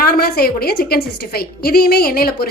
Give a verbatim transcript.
நார்மலா செய்யக்கூடிய chicken sixty five இதையுமே எண்ணெயில பொரி